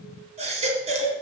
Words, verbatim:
(no speech)